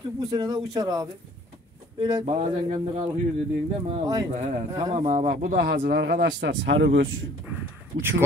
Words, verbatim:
Bu sene de uçar abi. Öyle, bazen e, kendi kalkıyor dediğinde mi abi? Aynen. He, tamam abi bak bu da hazır arkadaşlar, sarıgöz. Uçuruyor.